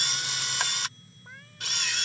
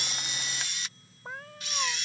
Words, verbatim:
(no speech)